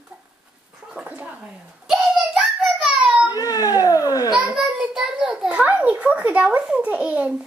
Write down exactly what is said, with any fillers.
Crocodile. There's a crocodile! Yeah! There's a crocodile. Tiny crocodile, isn't it, Ian?